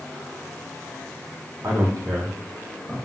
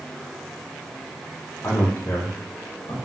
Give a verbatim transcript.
I don't care.